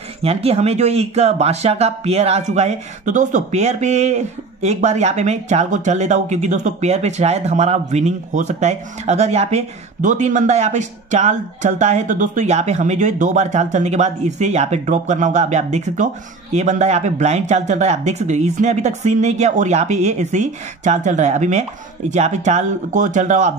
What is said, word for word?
यानी कि हमें जो एक बादशाह का पेयर आ चुका है। तो दोस्तों पेयर पे एक बार यहाँ पे मैं चाल को चल लेता हूँ, क्योंकि दोस्तों पेयर पे शायद हमारा विनिंग हो सकता है। अगर यहाँ पे दो तीन बंदा यहाँ पे चाल चलता है तो दोस्तों यहाँ पे हमें जो है दो बार चाल चलने के बाद इसे यहाँ पे ड्रॉप करना होगा। अभी आप देख सकते हो ये बंदा यहाँ पे ब्लाइंड चाल चल रहा है, आप देख सकते हो इसने अभी तक सीन नहीं किया और यहाँ पे ये ऐसे ही चाल चल रहा है। अभी मैं यहाँ पे चाल को चल रहा हूँ, आप